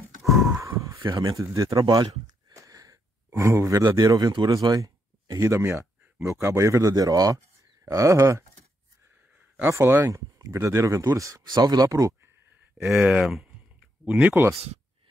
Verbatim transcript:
ferramenta de trabalho. O verdadeiro Aventuras vai rir da minha... O meu cabo aí é verdadeiro, ó. Aham. Ah, falar em verdadeiro Aventuras. Salve lá pro... É, o Nicolas.